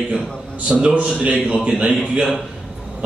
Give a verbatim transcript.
സന്തോഷത്തിലേക്ക് നോക്കി നയിക്കുക.